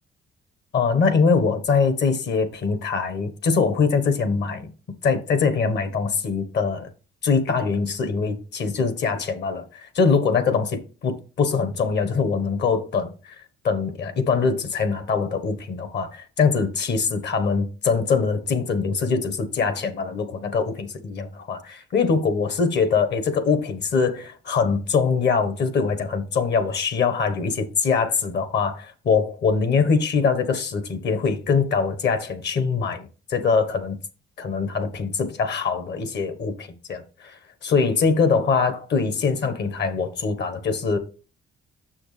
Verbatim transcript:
哦，那因为我在这些平台，就是我会在这些买，在在这些平台买东西的最大原因，是因为其实就是价钱罢了。就是如果那个东西不不是很重要，就是我能够等等呃一段日子才拿到我的物品的话，这样子其实他们真正的竞争优势就只是价钱罢了。如果那个物品是一样的话，因为如果我是觉得，诶，这个物品是很重要，就是对我来讲很重要，我需要它有一些价值的话。我我宁愿会去到这个实体店，会以更高的价钱去买这个可能可能它的品质比较好的一些物品，这样。所以这个的话，对于线上平台，我主打的就是